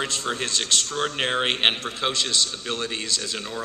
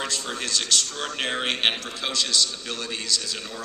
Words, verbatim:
for his extraordinary and precocious abilities as an oral